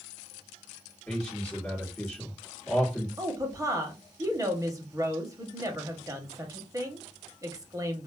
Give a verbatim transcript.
Patience of that official. Often. Oh, Papa, you know Miss Rose would never have done such a thing, exclaimed